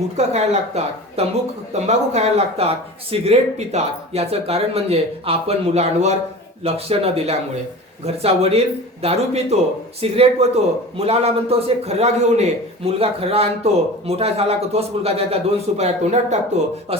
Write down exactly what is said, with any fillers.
गुटखा खायला लागतात, तंबू तंबाखू खायला लागतात, सिगरेट पितात. याचं कारण म्हणजे आपण मुलांवर लक्ष न दिल्यामुळे. घरचा वडील दारू पितो, सिगरेट पितो, मुलाला म्हणतो असे खर्रा घेऊन ये, मुलगा खर्रा आणतो, मोठा झाला की तोच मुलगा त्याच्या दोन सुपाऱ्या तोंडात टाकतो.